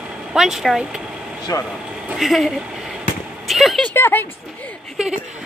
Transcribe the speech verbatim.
One strike. Shut up. Two strikes.